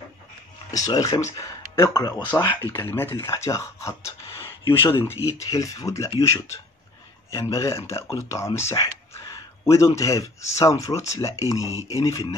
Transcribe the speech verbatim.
السؤال الخامس، اقرأ وصح الكلمات اللي تحتها خط. You shouldn't eat healthy food. لا you should. ينبغي أن تأكل الطعام الصحي. We don't have some fruits. لا any any في النبات.